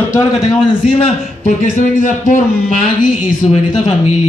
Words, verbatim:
todo lo que tengamos encima, porque estoy venida por Maggie y su bendita familia.